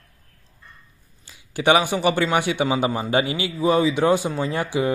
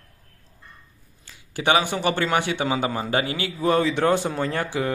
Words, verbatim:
Kita langsung konfirmasi teman-teman. Dan ini gue withdraw semuanya ke